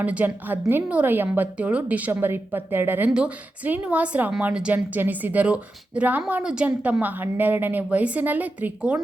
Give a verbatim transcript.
ರಾಮಾನುಜನ್ ಹದಿನೆಂಟುನೂರ ಎಂಬತ್ತೇಳು ಡಿಸೆಂಬರ್ ಇಪ್ಪತ್ತೆರಡರಂದು ಶ್ರೀನಿವಾಸ್ ರಾಮಾನುಜನ್ ಜನಿಸಿದರು. ರಾಮಾನುಜನ್ ತಮ್ಮ ಹನ್ನೆರಡನೇ ವಯಸ್ಸಿನಲ್ಲೇ ತ್ರಿಕೋನ